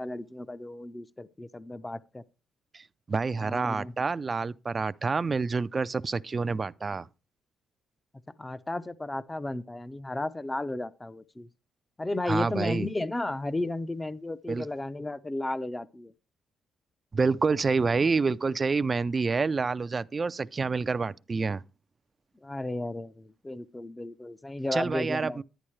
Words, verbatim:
लड़कियों का जो यूज करती है सब में बांट कर। भाई हरा आटा लाल पराठा मिलजुल कर सब सखियों ने बांटा। अच्छा आटा से पराठा बनता है यानी हरा से लाल हो जाता है वो चीज। अरे भाई ये हाँ तो भाई मेहंदी है ना, हरी रंग की मेहंदी होती है बिल, जो लगाने के बाद फिर लाल हो जाती है। बिल्कुल सही भाई, बिल्कुल सही, मेहंदी है लाल हो जाती है और सखियां मिलकर बांटती हैं। अरे अरे अरे बिल्कुल बिल्कुल सही चल जवाब दे भाई दिया यार, अब भाई।